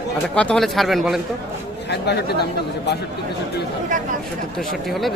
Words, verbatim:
আচ্ছা, কত হলে ছাড়বেন বলেন তো? ষাট বাষট্টি দাম বলছে, বাষট্টি তেষট্টি তেষট্টি হলে